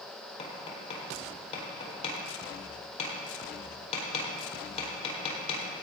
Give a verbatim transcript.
(no speech)